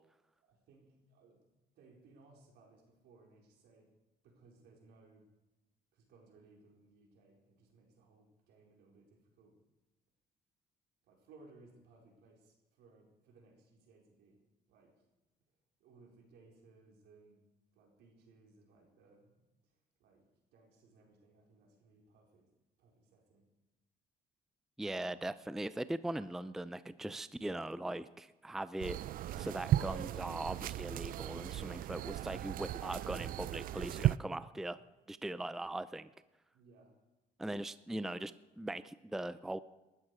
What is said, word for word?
I think they've been asked about this before and they just say because there's no, because guns are illegal in the U K, it just makes the whole game a little bit difficult. Like Florida is the perfect place for for the next G T A to be. Like all of the gators and like beaches and like the like gangsters and everything. I think that's going to be the perfect perfect setting. Yeah, definitely. If they did one in London, they could just, you know, like have it so that guns are obviously illegal and something that would say if you whip out a gun in public, police are going to come after you. Just do it like that, I think. Yeah. And then just, you know, just make the whole